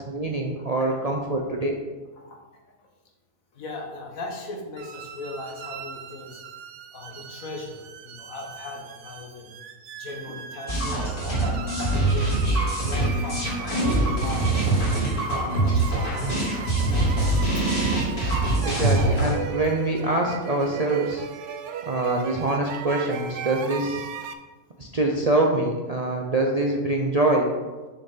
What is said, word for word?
meaning or comfort today. Yeah, now that shift makes us realize how many things uh, we treasure, you know, out of habit rather than genuine attachment. Maybe a grandfather might be alive, much farther. Exactly. And when we ask ourselves uh, these honest questions, does this still serve me? Uh, does this bring joy?